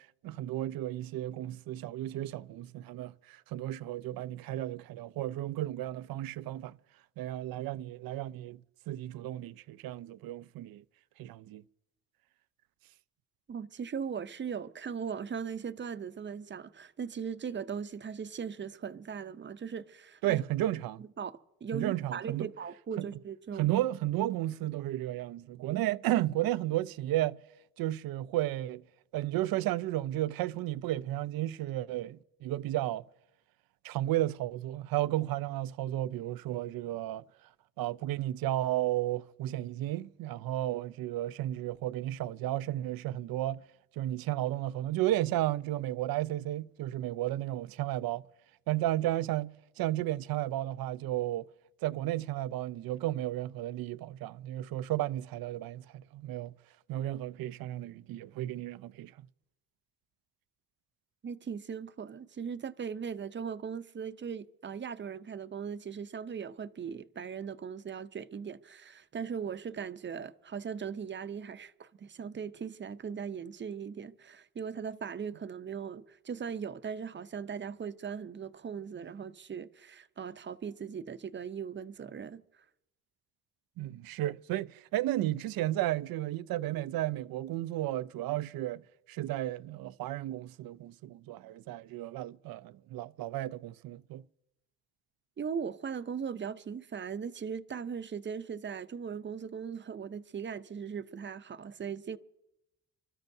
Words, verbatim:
很多这个一些公司小尤其是小公司，他们很多时候就把你开掉就开掉，或者说用各种各样的方式方法来让来让你来让你自己主动离职，这样子不用付你赔偿金。哦，其实我是有看过网上的一些段子这么讲，那其实这个东西它是现实存在的嘛，就是还对，是很正常，保有什么很正常，法律可以很多保护，就很是这种。很多很多公司都是这个样子。国内国内很多企业就是会，呃，你就是说像这种这个开除你不给赔偿金是一个比较常规的操作，还有更夸张的操作，比如说这个呃不给你交五险一金，然后这个甚至或给你少交，甚至是很多就是你签劳动的合同，就有点像这个美国的 I C C，就是美国的那种签外包。但这样这样像像这边签外包的话，就在国内签外包，你就更没有任何的利益保障，就是说说把你裁掉就把你裁掉，没有没有任何可以商量的余地，也不会给你任何赔偿。也挺辛苦的。其实，在北美的中国公司，就是呃亚洲人开的公司，其实相对也会比白人的公司要卷一点。但是我是感觉，好像整体压力还是国内相对听起来更加严峻一点，因为它的法律可能没有，就算有，但是好像大家会钻很多的空子，然后去呃逃避自己的这个义务跟责任。嗯，是，所以，哎，那你之前在这个一在北美，在美国工作，主要是是在呃华人公司的公司工作，还是在这个外呃老老外的公司工作？因为我换的工作比较频繁，那其实大部分时间是在中国人公司工作，我的体感其实是不太好，所以尽